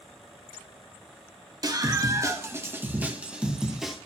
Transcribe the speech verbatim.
(no speech)